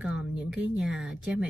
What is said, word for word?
Còn những cái nhà cha mẹ